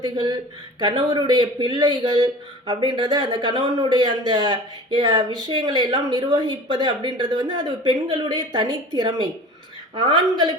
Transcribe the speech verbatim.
கணவருடைய பிள்ளைகள் அப்படின்றத அந்த கணவனுடைய அந்த விஷயங்களை எல்லாம் நிர்வகிப்பது அப்படின்றது வந்து அது பெண்களுடைய தனித்திறமை. ஆண்களுக்கு